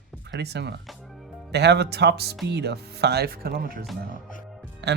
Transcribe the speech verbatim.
Pretty similar. They have a top speed of five kilometers an hour.